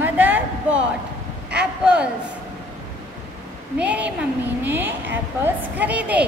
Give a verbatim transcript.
Mother bot apples. मेरी mummy ने apples खरीदे।